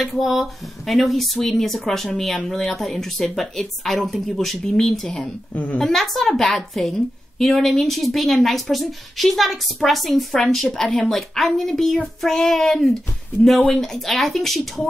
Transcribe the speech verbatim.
like, well, I know he's sweet and he has a crush on me. I'm really not that interested, but it's I don't think people should be mean to him. Mm-hmm. And that's not a bad thing. You know what I mean? She's being a nice person. She's not expressing friendship at him like, I'm going to be your friend. Knowing, I think she totally